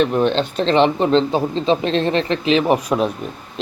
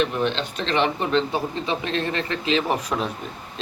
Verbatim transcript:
অ্যাপসটাকে run করবেন তখন কিন্তু আপনাকে এখানে একটা ক্লেম অপশন আসবে।